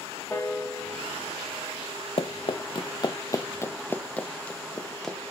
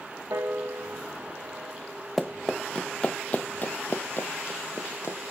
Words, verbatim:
(no speech)